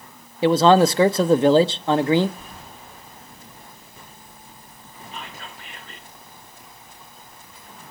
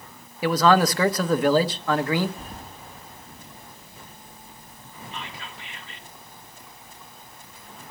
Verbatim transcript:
It was on the skirts of the village, on a green.